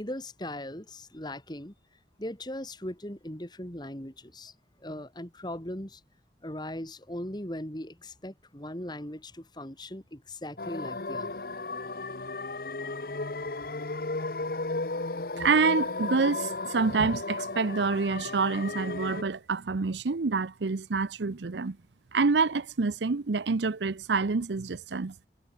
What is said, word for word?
Neither styles lacking, they're just written in different languages. Uh, and problems arise only when we expect one language to function exactly like the other. And girls sometimes expect the reassurance and verbal affirmation that feels natural to them. And when it's missing, they interpret silence as distance.